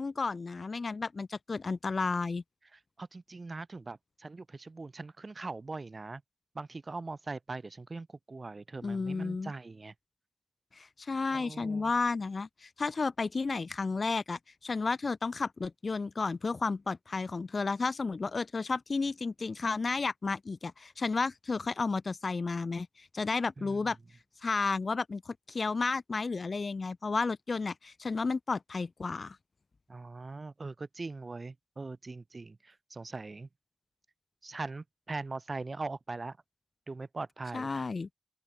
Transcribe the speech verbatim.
ก่อนนะไม่งั้นแบบมันจะเกิดอันตรายเอาจริงๆนะถึงแบบฉันอยู่เพชรบูรณ์ฉันขึ้นเขาบ่อยนะบางทีก็เอามอไซค์ไปเดี๋ยวฉันก็ยังกลัวๆเลยเธออืมันไม่มั่นใจมไงใช่เฉันว่าออนะถ้าเธอไปที่ไหนครั้งแรกอ่ะฉันว่าเธอต้องขับรถยนต์ก่อนเพื่อความปลอดภัยของเธอแล้วถ้าสมมติว่าเออเธอชอบที่นี่จริงๆคราวหน้าอยากมาอีกอ่ะฉันว่าเธอค่อยเอามอเตอร์ไซค์มาไหมจะได้แบบอืรู้แบบมทางว่าแบบมันคดเคี้ยวมากไหมหรืออะไรยังไงเพราะว่ารถยนต์เนี่ยฉันว่ามันปลอดภัยกว่าอ๋อเออก็จริงเว้ยเออจริงๆสงสัยฉันแพลนมอไซค์นี้เอาออกไปแล้วดูไม่ปลอดภัยใช่